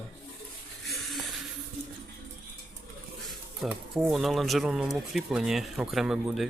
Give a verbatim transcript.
Так, по на лонжеронному кріпленні окреме буде